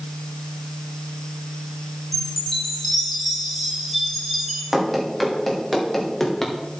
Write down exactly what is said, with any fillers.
(no speech)